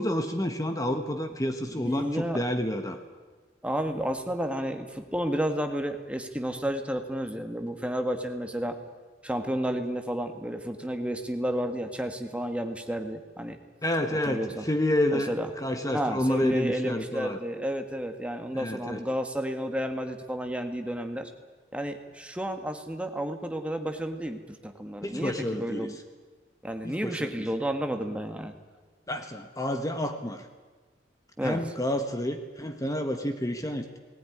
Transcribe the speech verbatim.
Osimhen şu anda Avrupa'da piyasası olan ya, çok değerli bir adam. Abi aslında ben hani futbolun biraz daha böyle eski nostalji tarafını özlüyorum. Bu Fenerbahçe'nin mesela Şampiyonlar Ligi'nde falan böyle fırtına gibi eski yıllar vardı ya, Chelsea'yi falan yenmişlerdi. Hani evet evet. Seviyeyle karşılaştık. Onları elemişlerdi. Evet evet. Yani ondan evet, sonra evet. Galatasaray'ın o Real Madrid'i falan yendiği dönemler. Yani şu an aslında Avrupa'da o kadar başarılı değil Türk takımları. Hiç niye peki böyle oldu? Yani Hiç niye bu şekilde oldu anlamadım ben yani. Ben sana Azi Akmar evet. hem Galatasaray'ı hem Fenerbahçe'yi perişan etti.